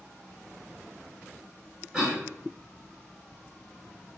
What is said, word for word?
(no speech)